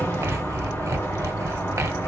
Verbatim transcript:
(no speech)